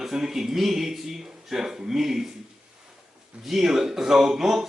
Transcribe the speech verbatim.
Працівники міліції, ще раз, міліції, діяли заодно